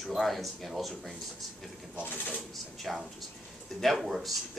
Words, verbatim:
Reliance, again, also brings significant vulnerabilities and challenges. The networks